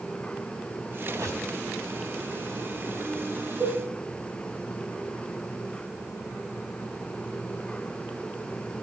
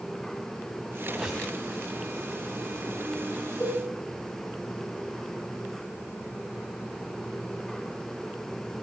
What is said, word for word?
(no speech)